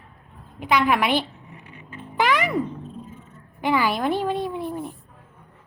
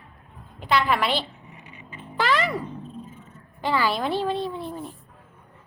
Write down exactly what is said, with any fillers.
พี่ตังค่ะมานี่ตังไปไหนมานี่มานี่มานี่มานี่